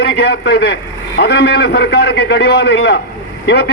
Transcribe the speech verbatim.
ಏರಿಕೆ ಆಗ್ತಾ ಇದೆ. ಅದರ ಮೇಲೆ ಸರ್ಕಾರಕ್ಕೆ ಕಡಿವಾಣ ಇಲ್ಲ. ಇವತ್ತು